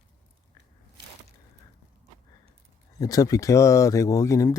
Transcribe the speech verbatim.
어차피 개화되고 오긴 힘들